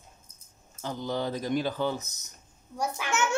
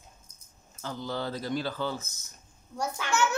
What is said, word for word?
الله ده جميلة خالص. بص